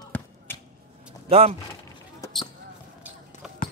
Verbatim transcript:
Dam.